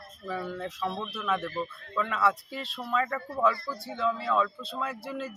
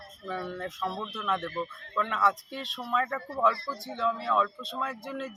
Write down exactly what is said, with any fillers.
সম্বর্ধনা দেব, কারণ আজকের সময়টা খুব অল্প ছিল, আমি অল্প সময়ের জন্য